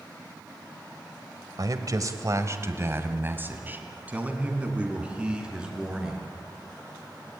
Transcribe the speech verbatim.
I have just flashed to Dad a message telling him that we will heed his warning.